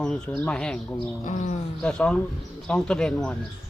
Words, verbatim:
ศูนย์มาแห้งกูแต่สองสองตัวเด่นวัน